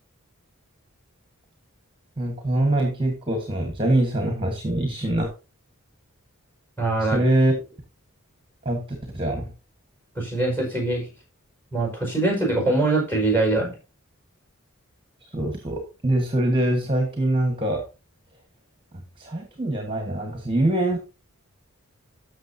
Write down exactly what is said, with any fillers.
うん、この前結構そのジャニーさんの話に一瞬な、ああ、そなんか、れあったじゃん。都市伝説的、まあ、都市伝説が本物になってる時代だよね。そうそう。で、それで最近なんか、最近じゃないな、なんかそう有名